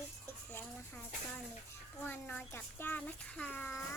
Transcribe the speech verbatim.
อีกแล้วนะคะตอนนี้วันนอนกับย่านะคะ